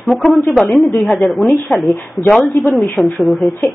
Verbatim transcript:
মুখ্যমন্ত্রী বলেন দুই হাজার উনিশ সালে জল জীবন মিশন শুরু হয়েছে